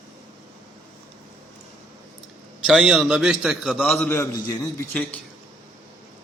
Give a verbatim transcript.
Çayın yanında beş dakikada hazırlayabileceğiniz bir kek.